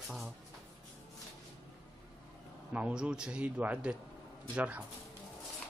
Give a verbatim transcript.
آه. مع وجود شهيد وعدة جرحى.